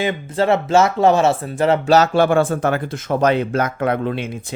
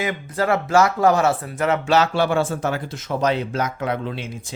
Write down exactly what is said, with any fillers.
যারা ব্ল্যাক লাভার আছেন যারা ব্ল্যাক লাভার আছেন তারা কিন্তু সবাই ব্ল্যাক কালারগুলো নিয়ে নিচ্ছে।